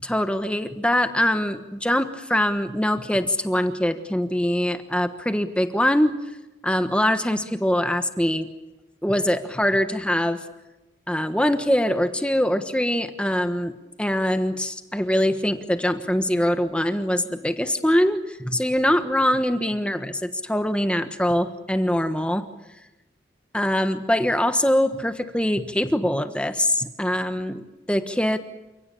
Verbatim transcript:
Totally. That um, jump from no kids to one kid can be a pretty big one. Um, a lot of times people will ask me, was it harder to have uh, one kid or two or three? Um, and I really think the jump from zero to one was the biggest one. So you're not wrong in being nervous. It's totally natural and normal. Um, but you're also perfectly capable of this. Um, the kid